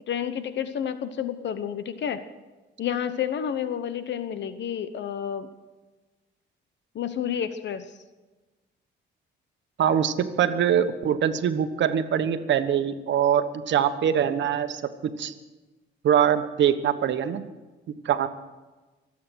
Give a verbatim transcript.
Train की ticket तो मैं खुद से बुक कर लूंगी, ठीक है। यहाँ से ना हमें वो वाली ट्रेन मिलेगी, अ, मसूरी एक्सप्रेस। हाँ, उसके पर होटल्स भी बुक करने पड़ेंगे पहले ही, और जहाँ पे रहना है सब कुछ थोड़ा देखना पड़ेगा ना कि कहाँ।